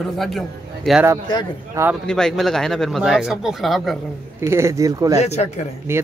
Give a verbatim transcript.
यार आप क्या करें, आप अपनी बाइक में लगाए ना, फिर मजा आएगा। सबको खराब कर रहा हूँ, ये बिल्कुल चेक करें।